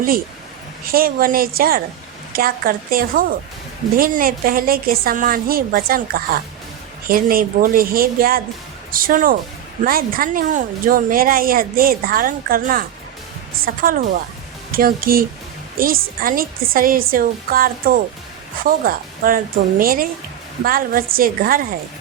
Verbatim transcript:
बोली, हे वनेचर क्या करते हो? भील ने पहले के समान ही वचन कहा। हिरनी बोली, हे व्याध सुनो, मैं धन्य हूँ जो मेरा यह देह धारण करना सफल हुआ, क्योंकि इस अनित्य शरीर से उपकार तो होगा, परंतु मेरे बाल बच्चे घर है।